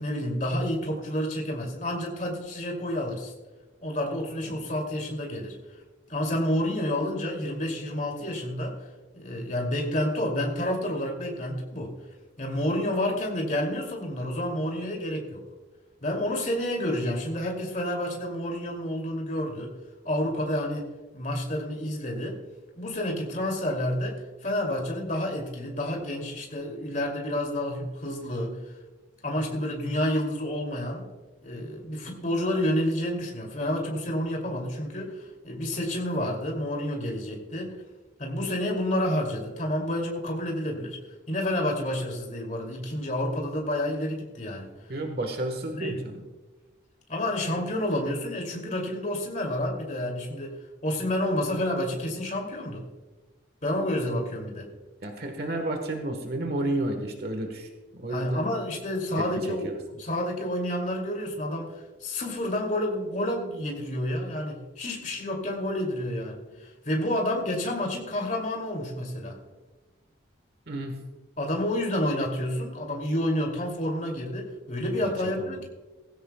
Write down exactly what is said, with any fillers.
ne bileyim daha iyi topçuları çekemezsin. Ancak Tadic, Dzeko'yu alırsın. Onlar da otuz beş otuz altı yaşında gelir. Ama sen Mourinho'yu alınca yirmi beş yirmi altı yaşında, yani beklenti o. Ben taraftar olarak beklentim bu. Yani Mourinho varken de gelmiyorsa bunlar, o zaman Mourinho'ya gerek yok. Ben onu seneye göreceğim. Şimdi herkes Fenerbahçe'de Mourinho'nun olduğunu gördü. Avrupa'da hani maçlarını izledi. Bu seneki transferlerde Fenerbahçe'nin daha etkili, daha genç, işte ileride biraz daha hızlı ama işte böyle dünya yıldızı olmayan bir futbolculara yöneleceğini düşünüyorum. Fenerbahçe bu sene onu yapamadı çünkü bir seçimi vardı. Mourinho gelecekti. Yani bu seneye bunlara harcadı. Tamam, bence bu kabul edilebilir. Yine Fenerbahçe başarısız değil bu arada. İkinci, Avrupa'da da bayağı ileri gitti yani. Yok, başarısız değil. Ama hani şampiyon olamıyorsun. E çünkü rakibinde Osimhen var abi bir de yani. Şimdi Osimhen olmasa Fenerbahçe kesin şampiyondu. Ben o gözle bakıyorum bir de. Ya Fenerbahçe'nin Osimhen'i Mourinho'ydu işte, öyle düşün. Yani ama işte sahadaki sahadaki oynayanları görüyorsun. Adam sıfırdan gole gole yediriyor ya. Yani hiçbir şey yokken gol yediriyor yani. Ve bu adam geçen maçın kahramanı olmuş mesela. Hmm. Adamı o yüzden oynatıyorsun. Adam iyi oynuyor, tam formuna girdi. Öyle bir hata yapıyor ki.